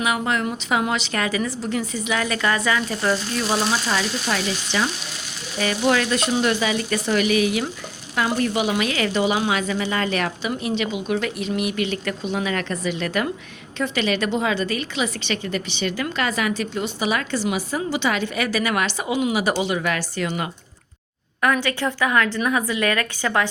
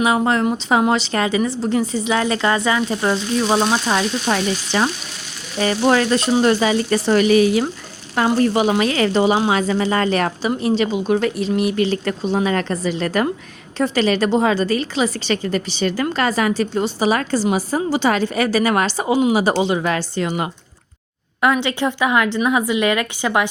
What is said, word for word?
Kanalıma ve mutfağıma hoş geldiniz. Bugün sizlerle Gaziantep özgü yuvalama tarifi paylaşacağım. Ee, bu arada şunu da özellikle söyleyeyim. Ben bu yuvalamayı evde olan malzemelerle yaptım. İnce bulgur ve irmiği birlikte kullanarak hazırladım. Köfteleri de buharda değil, klasik şekilde pişirdim. Gaziantep'li ustalar kızmasın. Bu tarif evde ne varsa onunla da olur versiyonu. Önce köfte harcını hazırlayarak işe başladım.